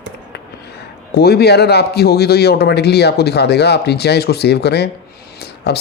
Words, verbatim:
कोई भी एरर आपकी होगी तो ये ऑटोमेटिकली आपको दिखा देगा। आप नीचे आए, इसको सेव करें।